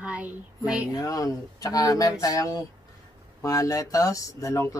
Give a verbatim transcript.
Hi. May... Yan yun. Tsaka meron tayong mga lettuce, dalawang